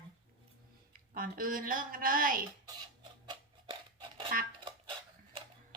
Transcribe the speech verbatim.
ก่อนอื่นเริ่มกันเลยตัก